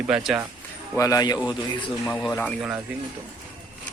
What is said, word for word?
baca wala ya'udu hifdzuhuma wa huwal aliyyul azim itu.